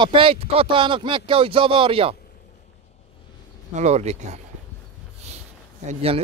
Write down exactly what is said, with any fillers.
A Pejt Katának meg kell, hogy zavarja. Na Lordikám. Egyenlő.